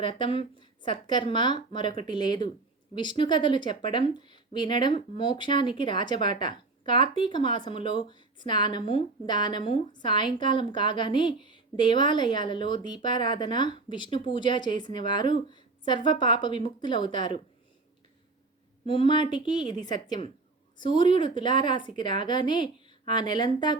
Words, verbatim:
వ్రతం, సత్కర్మ మరొకటి లేదు. విష్ణు కథలు చెప్పడం, వినడం మోక్షానికి రాచబాట. కార్తీక మాసములో స్నానము, దానము, సాయంకాలం కాగానే దేవాలయాలలో దీపారాధన, విష్ణు పూజ చేసిన వారు సర్వ పాప విముక్తులవుతారు. ముమ్మాటికి ఇది సత్యం. సూర్యుడు తులారాశికి రాగానే ఆ నెలంతా